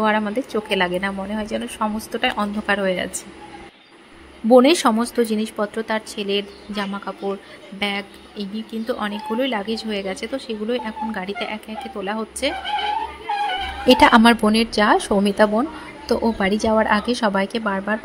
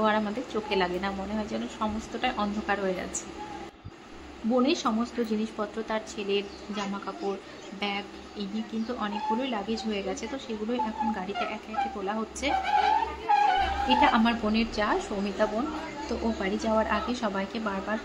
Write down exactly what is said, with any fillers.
আর আমাদের চোখে লাগে না, মনে হয় যেন সমস্তটাই অন্ধকার হয়ে যাচ্ছে। বোনের সমস্ত জিনিসপত্র, তার ছেলের জামা কাপড়, ব্যাগ, এই কিন্তু অনেকগুলোই লাগেজ হয়ে গেছে, তো সেগুলোই এখন গাড়িতে একে একে তোলা হচ্ছে। এটা আমার বোনের যা সৌমিতা বোন, তো ও বাড়ি যাওয়ার আগে সবাইকে বারবার